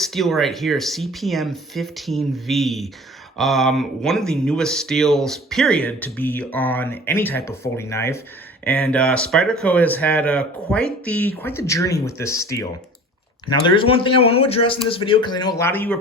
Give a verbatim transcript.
steel right here, C P M fifteen V. Um, one of the newest steels, period, to be on any type of folding knife. And uh, Spyderco has had uh, quite the quite the journey with this steel. Now, there is one thing I want to address in this video because I know a lot of you are